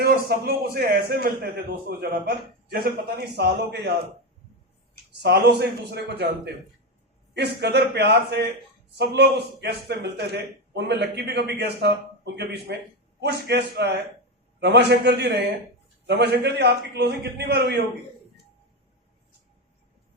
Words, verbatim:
और सब लोग उसे ऐसे मिलते थे दोस्तों जगह पर जैसे पता नहीं सालों के यार सालों से एक दूसरे को जानते हो। इस कदर प्यार से सब लोग उस गेस्ट से मिलते थे। उनमें लक्की भी कभी गेस्ट था, उनके बीच में कुछ गेस्ट रहा है, रमाशंकर जी रहे हैं। रमाशंकर जी आपकी क्लोजिंग कितनी बार हुई होगी?